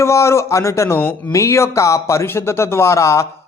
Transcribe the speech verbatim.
వారు అనుటను మీ యొక్క పరిశుద్ధత ద్వారా